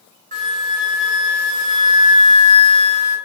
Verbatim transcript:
(no speech)